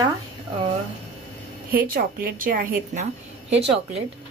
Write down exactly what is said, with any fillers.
हे चॉकलेट जे आहेत ना, हे चॉकलेट